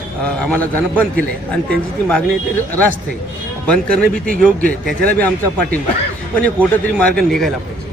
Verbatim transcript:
आम्हाला जाणं बंद केलं आहे आणि त्यांची ती मागणी ते रास्त आहे. बंद करणं बी ते योग्य आहे, त्याच्याला बी आमचा पाठिंबा, पण हे कुठंतरी मार्ग निघायला पाहिजे.